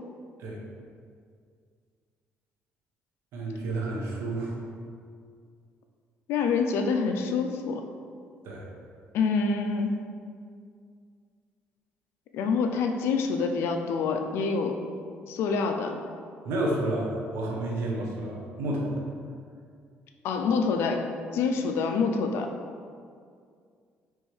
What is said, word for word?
对。嗯，觉得很舒服。让人觉得很舒服。对。嗯。然后它金属的比较多，也有塑料的。没有塑料的，我还没见过塑料的，木头的。哦，木头的，金属的，木头的。